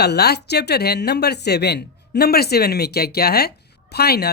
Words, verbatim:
Last chapter है number seven. Number seven में क्या क्या है? फाइनल